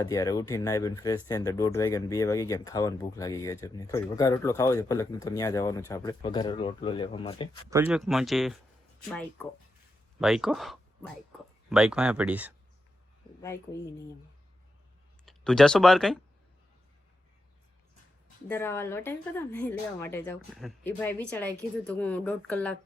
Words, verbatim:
અત્યારે ઉઠીને નાઈ બેન ફ્રેશ થઈને તો દોઢ વાગ્યા બે વાગી ગયા ખાવાની ભૂખ લાગી ગઈ છે થોડી વઘાર રોટલો ખાવો છે પલક તો ત્યાં જવાનું છે આપણે વઘાર રોટલો લેવા માટે પલક મંચે બાઈકો બાઈકો બાઈકો બાઈક ક્યાં પડીશ બાઈકો ઈ નહીં તું જાશો બહાર કઈ દરાવા લો ટાઈમ તો નહીં લેવા માટે જાઉં એ ભાઈ બિચારાએ કીધું તો હું દોઢ કલાક